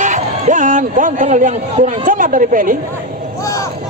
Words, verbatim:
Dan kontrol yang kurang cepat dari Peli.